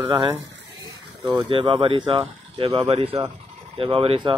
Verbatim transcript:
रहे हैं। तो जय बाबा रीसा, जय बाबा रीसा, जय बाबा रीसा।